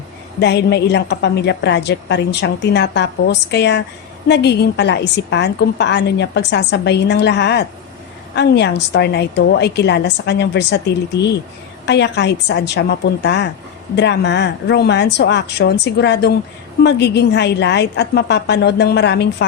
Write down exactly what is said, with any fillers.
Dahil may ilang kapamilya project pa rin siyang tinatapos kaya nagiging palaisipan kung paano niya pagsasabayin ang lahat. Ang young star na ito ay kilala sa kanyang versatility, kaya kahit saan siya mapunta, drama, romance o action, siguradong magiging highlight at mapapanood ng maraming fans.